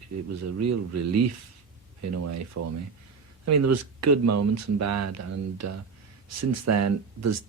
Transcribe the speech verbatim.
It was a real relief in a way for me. I mean, there was good moments and bad, and uh, since then there's